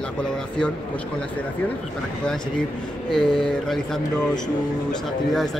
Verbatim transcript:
La colaboración pues, con las federaciones pues, para que puedan seguir eh, realizando sus actividades